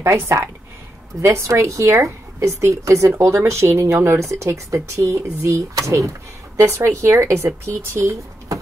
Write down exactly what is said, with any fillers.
by side. This right here is the is an older machine, and you'll notice it takes the T Z tape. This right here is a P T